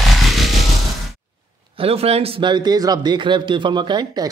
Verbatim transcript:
Hello friends, मैं वितेज और आप देख रहे हैं वितेज फार्मा कैंट।